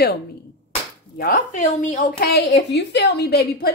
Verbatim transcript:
Feel me. Y'all feel me, okay? If you feel me, baby, put